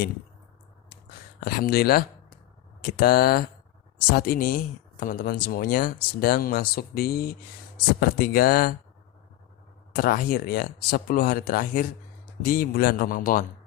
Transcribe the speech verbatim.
Alhamdulillah, kita saat ini teman-teman semuanya sedang masuk di sepertiga terakhir ya, sepuluh hari terakhir di bulan Ramadan.